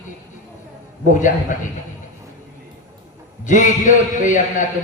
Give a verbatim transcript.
Bố giang phát đi. Di tớt về em là